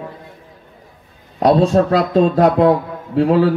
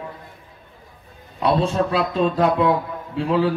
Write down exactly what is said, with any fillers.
অবসরপ্রাপ্ত অধ্যাপক বিমলেন্দু